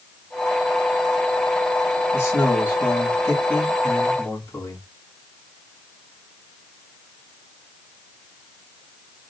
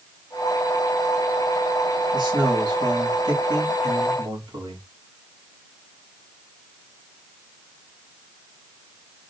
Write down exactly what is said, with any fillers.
The snow was falling thickly and mournfully.